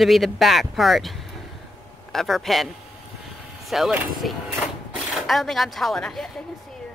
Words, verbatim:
to be the back part of her pin. So let's see. I don't think I'm tall enough. Yeah, they can see you.